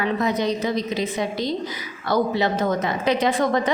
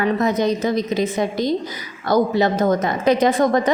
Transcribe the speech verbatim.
भाज्या इथं विक्रीसाठी उपलब्ध होतात. त्याच्यासोबतच